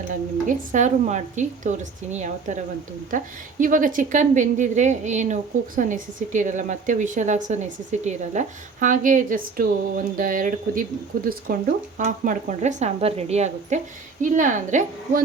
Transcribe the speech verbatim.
ಎಲ್ಲ ನಿಮಗೆ ಸರ್ವ್ ಮಾಡಿ ತೋರಿಸ್ತೀನಿ ಯಾವ ಥರ ಬಂತು ಅಂತ. ಇವಾಗ ಚಿಕನ್ ಬೆಂದಿದ್ರೆ ಏನು ಕೂಗ್ಸೋ ನೆಸೆಸಿಟಿ ಇರಲ್ಲ, ಮತ್ತು ವಿಷಲ್ ಹಾಕ್ಸೋ ನೆಸೆಸಿಟಿ ಇರಲ್ಲ. ಹಾಗೆ ಜಸ್ಟು ಒಂದು ಎರಡು ಕುದಿ ಕುದಿಸ್ಕೊಂಡು ಆಫ್ ಮಾಡಿಕೊಂಡ್ರೆ ಸಾಂಬಾರು ರೆಡಿ ಆಗುತ್ತೆ. ಇಲ್ಲ ಅಂದರೆ ಒಂದು